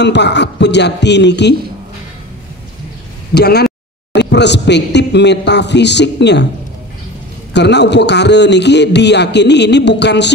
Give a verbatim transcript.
manfaat pejati niki jangan dari perspektif metafisiknya, karena upakara niki diyakini ini bukan